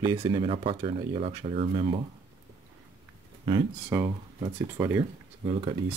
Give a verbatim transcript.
placing them in a pattern that you'll actually remember. Alright, so that's it for there. So we'll look at these